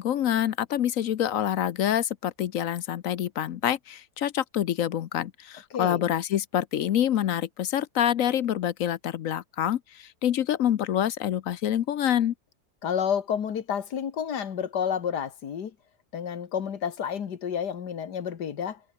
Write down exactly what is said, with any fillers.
lingkungan atau bisa juga olahraga seperti jalan santai di pantai cocok tuh digabungkan. Oke. Kolaborasi seperti ini menarik peserta dari berbagai latar belakang dan juga memperluas edukasi lingkungan. Kalau komunitas lingkungan berkolaborasi dengan komunitas lain gitu ya yang minatnya berbeda,